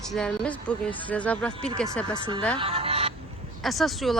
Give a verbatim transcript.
Bugün sizə Zabrat bir qəsəbəsində əsas yol